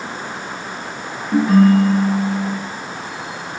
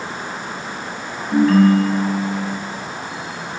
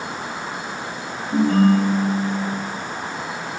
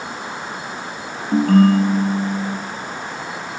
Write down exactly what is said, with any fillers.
(no speech)